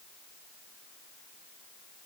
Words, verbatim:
(no speech)